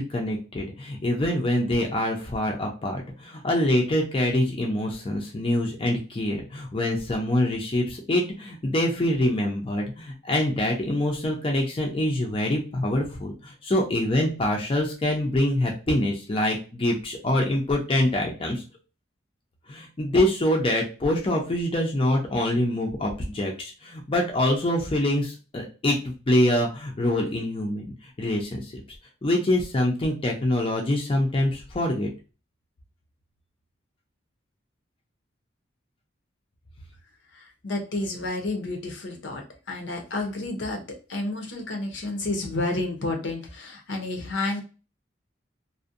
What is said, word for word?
connected, even when they are far apart. A letter carries emotions, news, and care. When someone receives it, they feel remembered, and that emotional connection is very powerful. So, even parcels can bring happiness, like gifts or important items. This show that post office does not only move objects but also feelings. Uh, it play a role in human relationships, which is something technology sometimes forget. That is very beautiful thought, and I agree that emotional connections is very important, and a hand